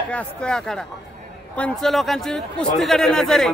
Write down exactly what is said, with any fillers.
असतोय आखाडा पंच लोकांची कुस्तीकडे नजर आहे.